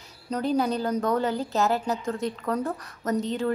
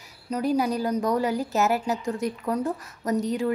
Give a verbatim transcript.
ನೋಡಿ, ನಾನಿಲ್ಲೊಂದು ಬೌಲಲ್ಲಿ ಕ್ಯಾರೆಟ್ನ ತುರಿದಿಟ್ಕೊಂಡು ಒಂದು ಈರುಳ್ಳಿ